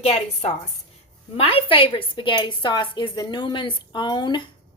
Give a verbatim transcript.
spaghetti sauce. My favorite spaghetti sauce is the Newman's Own